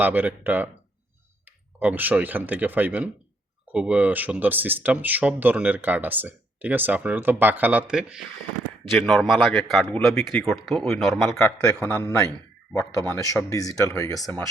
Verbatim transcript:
লাভের একটা অংশ এখান থেকে পাইবেন। খুব সুন্দর সিস্টেম, সব ধরনের কার্ড আছে, ঠিক আছে। আপনারা তো বাখালাতে যে নর্মাল আগে কার্ডগুলো বিক্রি করতো, ওই নর্মাল কার্ড তো এখন আর নাই, বর্তমানে সব ডিজিটাল হয়ে গেছে।